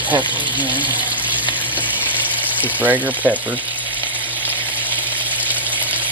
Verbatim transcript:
pepper again. Just regular pepper.